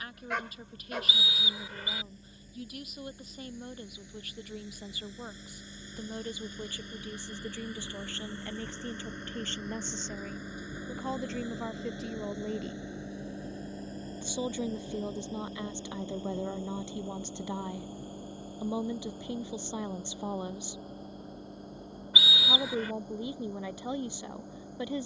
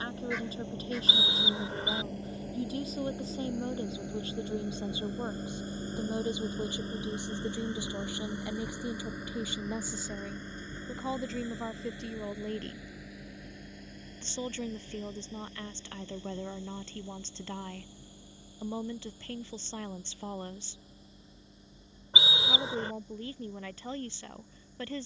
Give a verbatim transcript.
accurate interpretation of a dream overall, you do so with the same motives with which the dream sensor works, the motives with which it produces the dream distortion and makes the interpretation necessary. Recall the dream of our fifty-year-old lady. The soldier in the field is not asked either whether or not he wants to die. A moment of painful silence follows. You probably won't believe me when I tell you so, but his